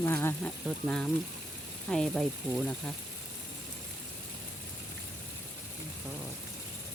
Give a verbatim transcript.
มารดน้ำให้ใบผูนะคะก็